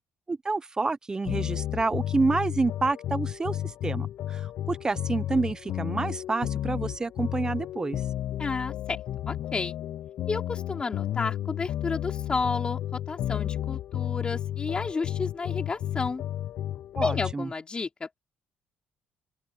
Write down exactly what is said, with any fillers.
Então, foque em registrar o que mais impacta o seu sistema, porque assim também fica mais fácil para você acompanhar depois. Ah, certo, ok. E eu costumo anotar cobertura do solo, rotação de culturas e ajustes na irrigação. Tem Ótimo! alguma dica?